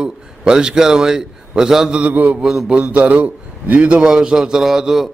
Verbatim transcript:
పరిష్కారమై ప్రశాంతత పొందుతారు. జీవిత భాగస్వామి సలహాతో